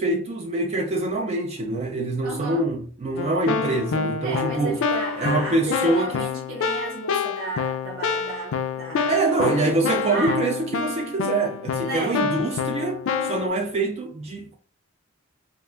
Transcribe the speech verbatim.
feitos meio que artesanalmente, né? Eles não uhum. são, não é uma empresa, né? Então, é, tipo, mas é, tipo, é uma pessoa que... que nem as moças da, da, da, da... É, não, e aí você cobra o preço que você quiser. Assim, é. é uma indústria, só não é feito de